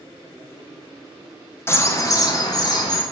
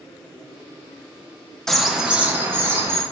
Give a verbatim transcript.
(no speech)